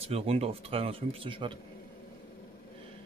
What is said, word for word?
Jetzt wieder runter auf dreihundertfünfzig Watt.